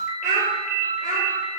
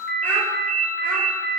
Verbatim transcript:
(no speech)